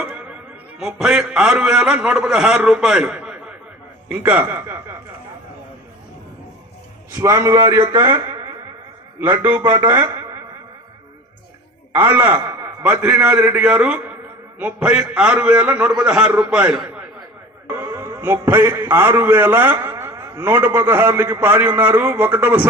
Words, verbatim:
ముప్పై ఆరు వేల నూట పదహారు రూపాయలు. ఇంకా స్వామివారి యొక్క లడ్డూ పాట ఆళ్ల బద్రీనాథ్ రెడ్డి గారు ముప్పై ఆరు వేల నూట పదహారు రూపాయలు. ముప్పై ఆరు వేల నూట పదహారులకి పాడి ఉన్నారు. ఒకటవ